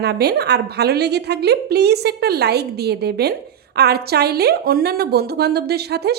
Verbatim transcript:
জানাবেন আর ভালো লেগে থাকলে প্লিজ একটা লাইক দিয়ে দেবেন আর চাইলে অন্যান্য বন্ধুবান্ধবদের সাথে